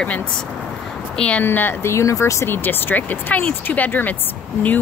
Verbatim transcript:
apartments in the University District. It's tiny, it's two bedroom, it's new